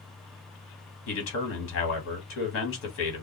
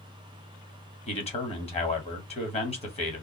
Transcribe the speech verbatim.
He determined, however, to avenge the fate of